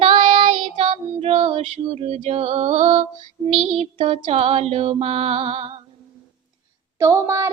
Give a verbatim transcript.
দয়ায় চন্দ্র সূর্য নিত্য চলমান। তোমার